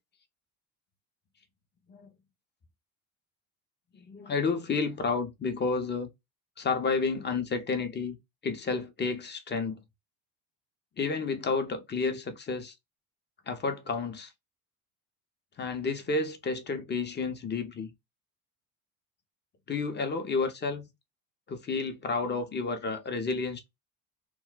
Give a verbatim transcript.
I do feel proud because uh, surviving uncertainty itself takes strength. Even without a clear success, effort counts. And this phase tested patience deeply. Do you allow yourself to feel proud of your uh, resilience?